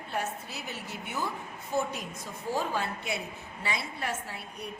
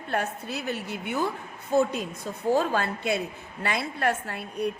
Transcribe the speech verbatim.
plus three will give you fourteen. So four, one carry. nine plus nine, eighteen.